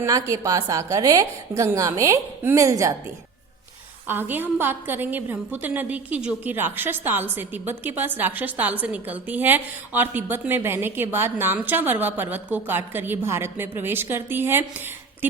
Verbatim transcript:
यमुना के पास आकर गंगा में मिल जाती। आगे हम बात करेंगे ब्रह्मपुत्र नदी की, जो कि राक्षस ताल से, तिब्बत के पास राक्षस ताल से निकलती है और तिब्बत में बहने के बाद नामचा बरवा पर्वत को काटकर ये भारत में प्रवेश करती है।